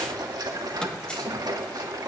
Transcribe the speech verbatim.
(no speech)